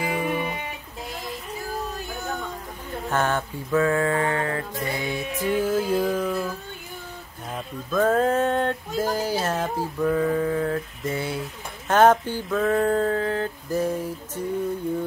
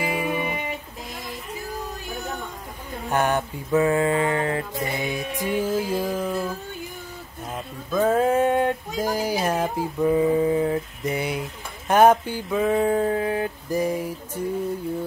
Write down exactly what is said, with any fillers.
Happy birthday to you. Happy birthday, happy birthday, happy birthday to you.